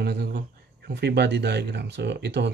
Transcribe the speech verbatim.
yung free body diagram. So ito